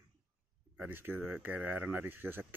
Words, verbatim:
Aris ke kairan aris ke